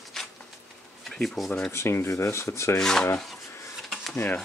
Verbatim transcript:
people that I've seen do this. It's a uh, yeah,